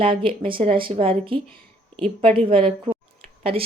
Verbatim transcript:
అలాగే మేషరాశి వారికి ఇప్పటి వరకు పరిష్